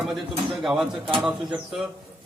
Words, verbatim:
मध्ये तुमचं गावाचं कार्ड असू शकतं,